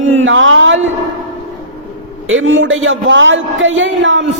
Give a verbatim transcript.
முன்னால் எம்முடைய வாழ்க்கையை நாம்